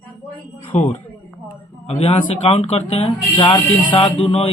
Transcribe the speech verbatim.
Four. अब यहाँ से काउंट करते हैं, चार तीन सात दो नौ